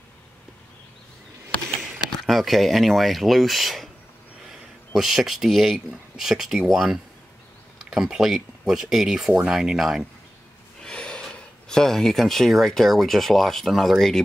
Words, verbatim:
Okay, anyway, loose was sixty-eight sixty-one. Complete was eighty-four ninety-nine. So you can see right there we just lost another eighty